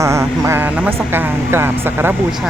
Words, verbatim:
มานมัสการกราบสักการะบูชา